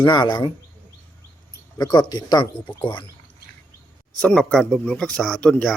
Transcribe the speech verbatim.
หน้าหลังแล้วก็ติดตั้งอุปกรณ์สำหรับการบำรุงรักษาต้นยาง